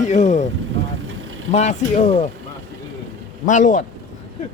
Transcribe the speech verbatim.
เออมาสิเออมาโหลด